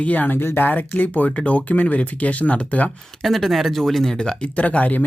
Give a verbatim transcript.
ചെയ്യുകയാണെങ്കിൽ ഡയറക്റ്റ്ലി പോയിട്ട് document verification നടത്തുക, എന്നിട്ട് നേരെ ജോലി നേടുക. ഇത്ര കാര്യമേ